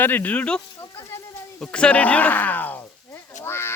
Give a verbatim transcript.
ఒకసారి ఇటు చూడు, ఒకసారి ఇటు చూడు.